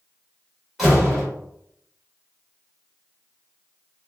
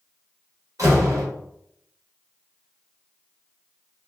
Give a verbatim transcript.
(no speech)